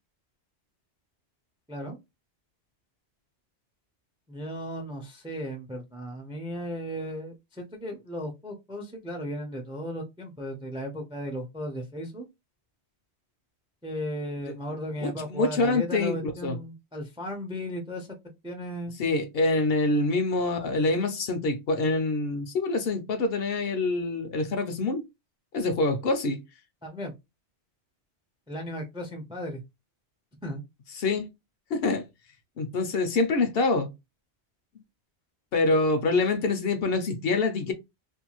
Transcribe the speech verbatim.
Claro, yo no sé, en verdad. A mí eh, siento que los juegos cozy, claro, vienen de todos los tiempos, desde la época de los juegos de Facebook, que De- me acuerdo que mi papá Mucho, jugaba mucho caleta antes la incluso. cuestión al Farmville y todas esas cuestiones. Sí, en el mismo, en la misma sesenta y cuatro, en, sí, por la sesenta y cuatro tenía ahí el, el Harvest Moon. Ese juego es cozy. También, el Animal Crossing padre. Sí. Entonces, siempre han estado. Pero probablemente en ese tiempo no existía la etiqueta